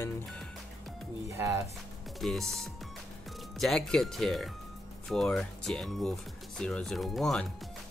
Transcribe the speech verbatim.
And we have this jacket here for Jianwu zero zero one.